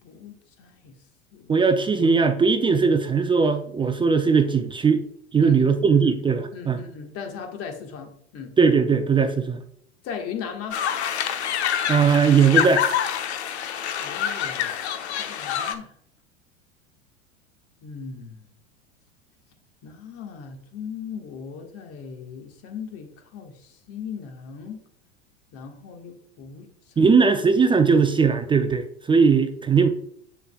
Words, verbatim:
我要提醒一下，不一定是个城市哦，我说的是一个景区，一个旅游胜地，对吧？啊，嗯嗯嗯，但是它不在四川，嗯，对对对，不在四川。在云南吗？啊、也不在。哦，云南，嗯，那中国在相对靠西南，然后又不在，云南实际上就是西南，对不对？所以肯定